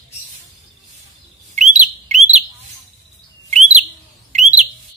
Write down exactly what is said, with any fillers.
(no speech)